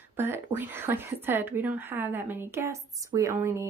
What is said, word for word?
But we, like I said, we don't have that many guests. We only need